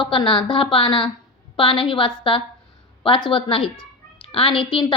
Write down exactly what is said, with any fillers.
लोकांना दहा पानं पानंही वाचता वाचवत नाहीत आणि तीन